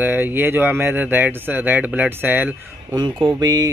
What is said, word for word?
ये जो है मेरे रेड रेड ब्लड सेल उनको भी